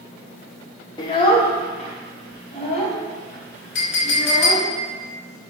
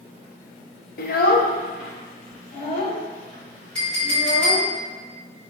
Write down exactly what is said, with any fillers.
No.